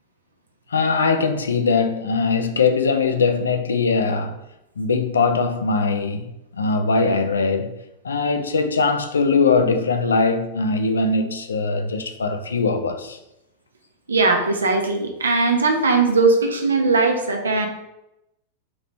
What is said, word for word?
Uh, I can see that uh, escapism is definitely a big part of my uh, why I read. Uh, it's a chance to live a different life, uh, even it's uh, just for a few hours. Yeah, precisely. And sometimes those fictional lives uh, can